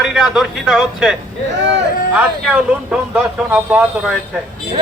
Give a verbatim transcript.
ধর্ষিত হচ্ছে, আজকেও লুণ্ঠন দর্শন অব্যাহত রয়েছে।